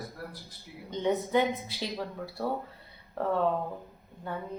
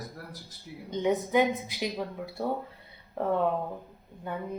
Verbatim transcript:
Less than ಸಿಕ್ಸ್ಟಿಗೆ ಬಂದ್ಬಿಡ್ತು. ನನ್ನ